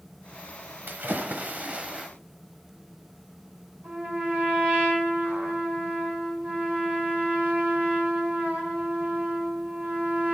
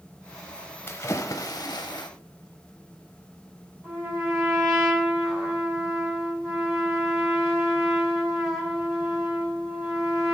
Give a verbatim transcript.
(no speech)